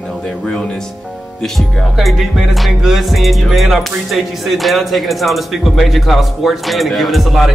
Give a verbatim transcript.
You know, that realness. This shit got. Okay, D, man, it's been good seeing you, yep. man. I appreciate you sitting down, taking the time to speak with Major Cloud Sports, man, no and doubt. giving us a lot of